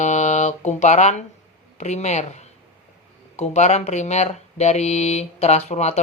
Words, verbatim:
uh, kumparan primer kumparan primer dari transformator